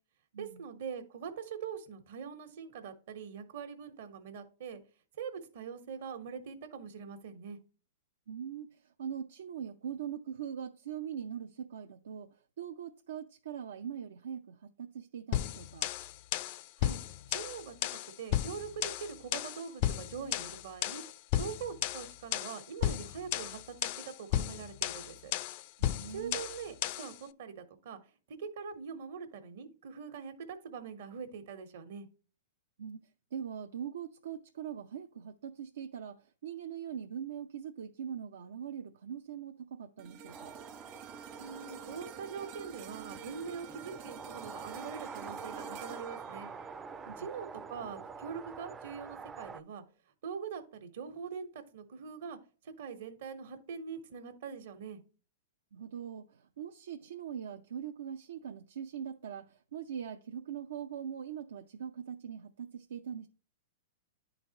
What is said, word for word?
ですうん。ので、小型種同士の多様な進化だったり役割分担が目立って、生物多様性が生まれていたかもしれませんね。うーん、あの知能や行動の工夫が強みになる世界だと、道具を使う力は今より早く発達していたんでしょうか？はい。知能が高くて協力できる小型動物が上位にいる場合に、道具を使う力は今より早く発達していたと考えられているんです。へ集団え。で餌を取ったりだとか、敵から身を守るために工夫が役立つ場面が増えていたでしょうね。うん、では道具を使う力が早く発達していたら、人間のように文明を築く生き物が現れる可能性も高かったんでしょうか？そうした条件では、文明を築く生き物が現れる可能性が高まりますね。知能とか協力が重要な世界では、道具だったり情報伝達の工夫が社会全体の発展につながったでしょうね。なるほど。もし知能や協力が進化の中心だったら、文字や記録の方法も今とは違う形に発達していたんで